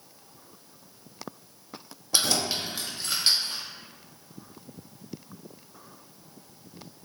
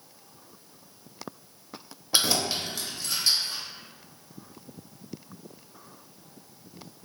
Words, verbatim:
(no speech)